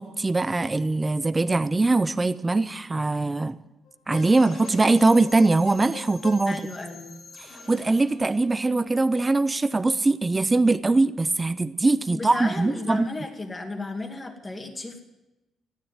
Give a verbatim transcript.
حطي بقى الزبادي عليها وشويه ملح آه، عليه. ما بحطش بقى اي توابل تانية، هو ملح وتوم باودر. ايوه ايوه. وتقلبي تقليبه حلوه كده وبالهنا والشفا. بصي هي سيمبل قوي بس هتديكي طعم بصراحه مش ملوش طبيعي. بعملها كده، انا بعملها بطريقه شيف